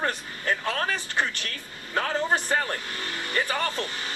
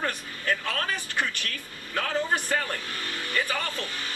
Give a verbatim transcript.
An honest crew chief, not overselling. It's awful.